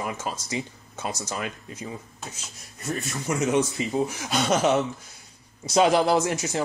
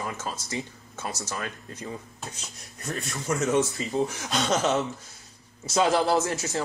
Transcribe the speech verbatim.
John Constantine, Constantine, if you if, if you're one of those people. Um, so I thought that was interesting.